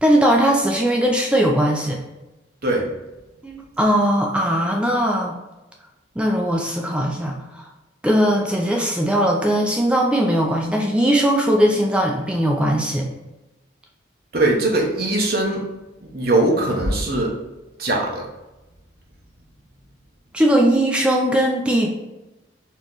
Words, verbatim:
但是导致他死是因为跟吃的有关系。对。哦啊，那那容我思考一下，呃，姐姐死掉了，跟心脏病没有关系，但是医生说跟心脏病有关系。对，这个医生有可能是假的。这个医生跟第